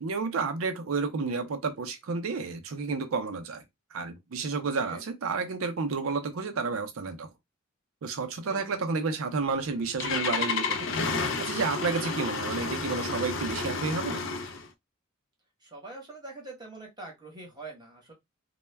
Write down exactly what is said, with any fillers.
নিয়মিত আপডেট ও এরকম নিরাপত্তার প্রশিক্ষণ দিয়ে ঝুঁকি কিন্তু কমানো যায়। আর বিশেষজ্ঞ যারা আছে তারা কিন্তু এরকম দুর্বলতা খুঁজে তারা ব্যবস্থা নেন তখন। তো স্বচ্ছতা থাকলে তখন দেখবেন সাধারণ মানুষের বিশ্বাস কিন্তু বাড়ে এগুলোর প্রতি। আচ্ছা, যে আপনার কাছে কি মনে হয়, মানে এতে কি কোনো সবাই একটু বেশি আগ্রহী হবে? সবাই আসলে দেখা যায় তেমন একটা আগ্রহী হয় না। আসলে